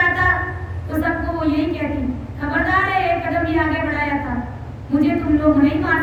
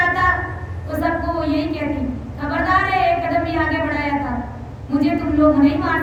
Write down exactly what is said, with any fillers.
तो सबको वो यही कहती, खबरदार है, एक कदम भी आगे बढ़ाया था, मुझे तुम लोग नहीं मार